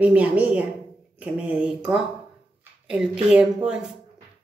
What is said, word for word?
y mi amiga, que me dedicó el tiempo